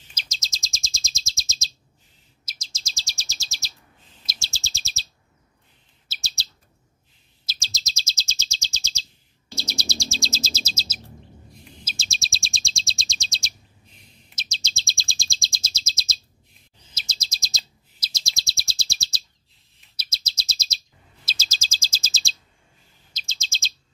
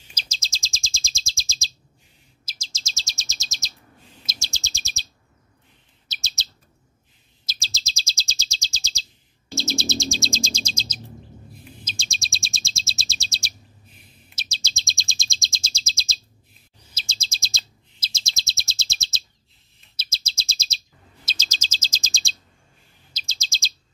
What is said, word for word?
(no speech)